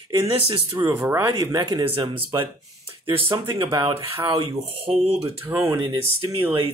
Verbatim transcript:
And this is through a variety of mechanisms, but there's something about how you hold a tone and it stimulates